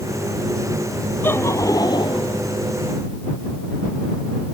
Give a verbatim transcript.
(no speech)